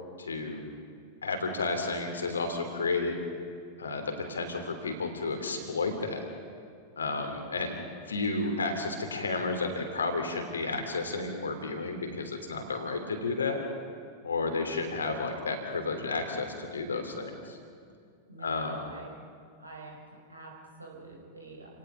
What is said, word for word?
to advertising. This has also created uh, the potential for people to exploit that um, and view access to cameras that they probably shouldn't be accessing or viewing because it's not their right to do that, or they shouldn't have like that privileged access to do those things. No, Um, I I absolutely